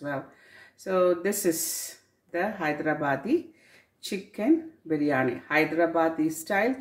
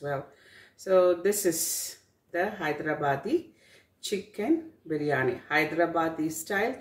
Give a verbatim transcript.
well. So this is the Hyderabadi chicken biryani, Hyderabadi style